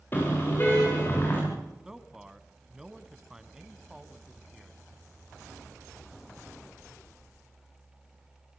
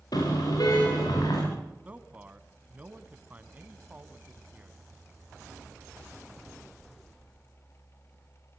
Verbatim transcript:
So far, no one could find any fault with his appearance.